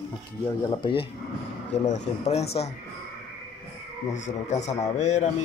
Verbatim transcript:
Aquí ya, ya la pegué, ya la dejé en prensa. No sé si se lo alcanzan a ver, amigos.